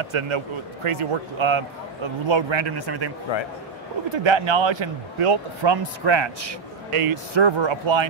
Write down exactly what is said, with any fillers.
and the crazy work uh, load randomness and everything. Right. What if we took that knowledge and built from scratch a server applying